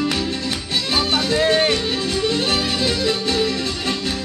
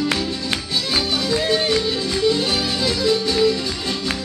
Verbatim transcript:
(no speech)